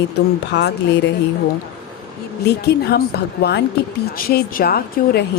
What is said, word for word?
तुम भाग ले रही हो, लेकिन हम भगवान के पीछे जा क्यों रहे?